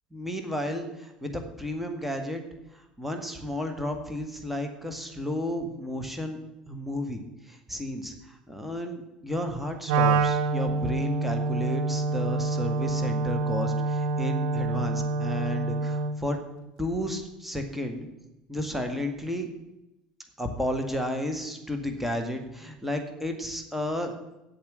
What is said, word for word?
Meanwhile, with a premium gadget, one small drop feels like a slow motion movie scenes. And your heart stops, your brain calculates the service center cost in advance, and for two seconds, you silently apologize to the gadget like it's a